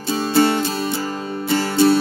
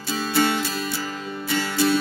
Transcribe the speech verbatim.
(no speech)